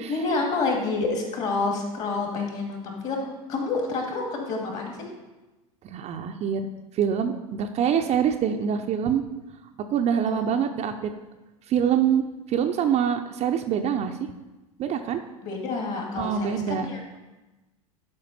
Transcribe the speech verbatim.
Ini aku lagi scroll-scroll pengen nonton film. Kamu terakhir nonton film apaan sih? Terakhir film, nggak kayaknya series deh, nggak film. Aku udah lama banget gak update film. Film sama series beda nggak sih? Beda kan? Beda. Kalau Oh series kan beda.